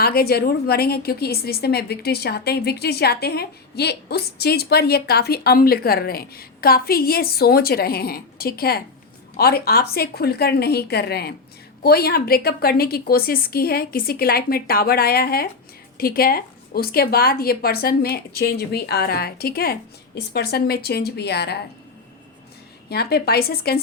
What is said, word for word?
आगे ज़रूर बढ़ेंगे, क्योंकि इस रिश्ते में विक्ट्री चाहते हैं विक्ट्री चाहते हैं ये उस चीज़ पर ये काफ़ी अमल कर रहे हैं, काफ़ी ये सोच रहे हैं, ठीक है, और आपसे खुलकर नहीं कर रहे हैं। कोई यहाँ ब्रेकअप करने की कोशिश की है, किसी की लाइफ में टावर आया है, ठीक है, उसके बाद ये पर्सन में चेंज भी आ रहा है, ठीक है, इस पर्सन में चेंज भी आ रहा है। यहाँ पे पाइसेस कैंसर